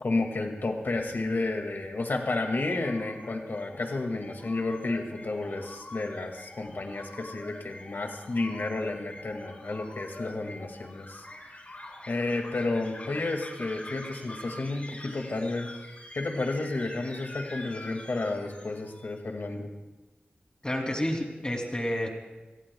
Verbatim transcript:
como que el tope así de, de- o sea, para mí en, en cuanto a casas de animación, yo creo que eUfotable es de las compañías que así de que más dinero le meten a, a lo que es las animaciones. Eh, pero, oye, este, fíjate, se me está haciendo un poquito tarde. ¿Qué te parece si dejamos esta conversación para después, este, Fernando? Claro que sí, este,